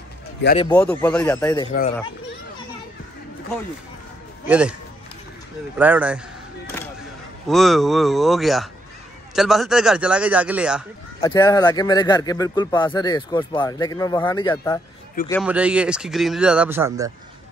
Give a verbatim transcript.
यार ये बहुत ऊपर तक जाता है, देखना जरा। ये देख बनाए बनाए वो हो गया। चल बस तेरे घर चला के जाके ले आ। अच्छा यार हालांकि मेरे घर के बिल्कुल पास है रेस कोर्स पार्क, लेकिन मैं वहाँ नहीं जाता क्योंकि मुझे ये इसकी ग्रीनरी ज़्यादा पसंद है।